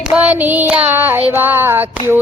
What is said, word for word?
બની આવ્યા ક્યુ